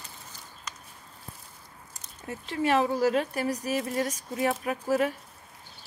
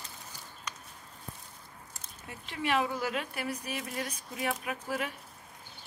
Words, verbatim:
Evet, tüm yavruları temizleyebiliriz. Kuru yaprakları